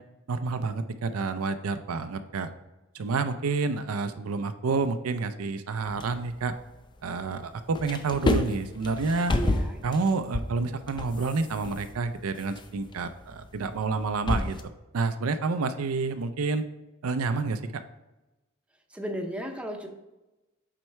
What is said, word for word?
Normal banget nih, Kak, dan wajar banget, Kak. Cuma mungkin, eee, sebelum aku mungkin ngasih saran nih, Kak, eee, aku pengen tahu dulu nih, sebenarnya Iya. kamu, eee, kalau misalkan ngobrol nih sama mereka gitu ya dengan singkat, eee, tidak mau lama-lama gitu. Nah, sebenarnya kamu masih mungkin, eee, nyaman nggak sih, Kak? Sebenarnya kalau cu